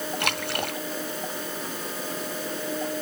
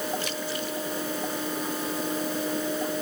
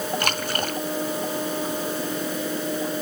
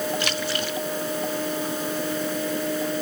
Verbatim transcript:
(no speech)